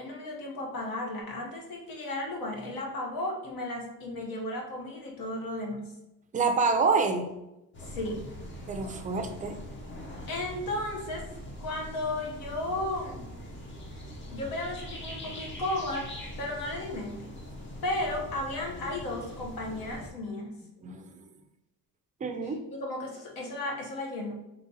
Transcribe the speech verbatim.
no me dio tiempo a pagarla. Antes de que llegara al lugar, él la pagó y me, las, y me llevó la comida y todo lo demás. ¿La pagó él? Sí. Pero fuerte. Entonces, cuando yo... Yo me sentí un poco incómoda, pero no le di mente. Pero habían, hay dos compañeras mías. Uh-huh. Y como que eso, eso, la, eso la llenó.